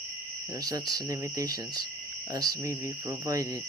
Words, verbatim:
There are such limitations as may be provided